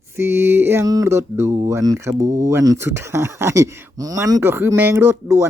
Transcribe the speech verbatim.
เสียงรถด่วนขบวนสุดท้ายมันก็คือแมงรถด่วน